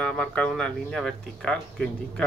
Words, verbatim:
a marcar una línea vertical que indica